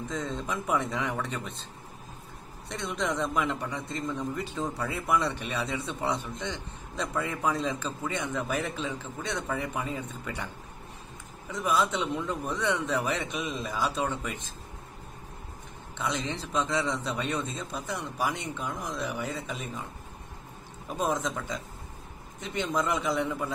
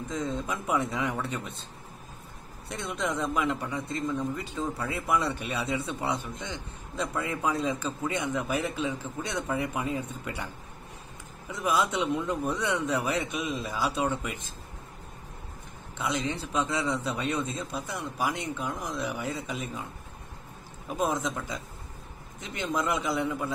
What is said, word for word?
வந்து மண்பானை தானே உடஞ்சி போச்சு. சரி சொல்லிட்டு அது அம்மா என்ன பண்ணுறாங்க, திரும்பி நம்ம வீட்டில் ஒரு பழைய பானை இருக்கு இல்லையா, அதை எடுத்து போகலாம் சொல்லிட்டு இந்த பழைய பானையில் இருக்கக்கூடிய அந்த வைரக்கல் இருக்கக்கூடிய அந்த பழைய பானையை எடுத்துகிட்டு போயிட்டாங்க. எடுத்து போய் ஆற்றுல முண்டும் போது அந்த வைரக்கல் ஆற்றோட போயிடுச்சு. காலையில் ஏஞ்சி பார்க்குறாரு அந்த வயோதிகர், பார்த்தா அந்த பானையும் காணும், அந்த வைரக்கல்லையும் காணும். ரொம்ப வருத்தப்பட்டார். திருப்பி மறுநாள் காலையில் என்ன பண்ணார்,